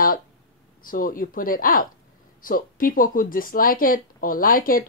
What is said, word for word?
out, so you put it out. So people could dislike it or like it